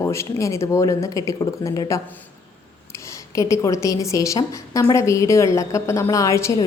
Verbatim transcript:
പോർഷനും ഞാൻ ഇതുപോലെ ഒന്ന് കെട്ടിക്കൊടുക്കുന്നുണ്ട് കേട്ടോ. കെട്ടിക്കൊടുത്തതിന് ശേഷം നമ്മുടെ വീടുകളിലൊക്കെ ഇപ്പോൾ നമ്മൾ ആഴ്ചയിൽ